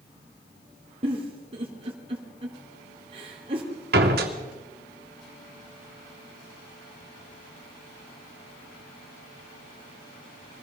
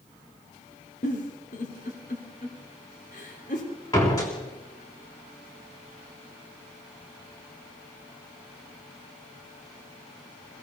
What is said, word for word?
(no speech)